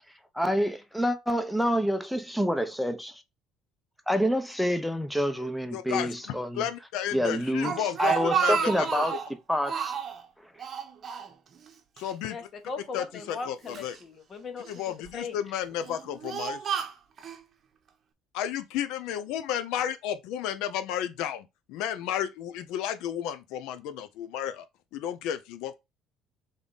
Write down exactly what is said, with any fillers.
I now now you're twisting what I said. I did not say don't judge women Yo, guys, based on let me get in their there. looks. Boss, I drop the was talking nine level. about the parts. So, big, yes, give me thirty seconds. Women don't Bob, did you say men never compromise? Are you kidding me? Women marry up, women never marry down. Men marry, if we like a woman from McDonald's, we'll marry her. We don't care if she's what.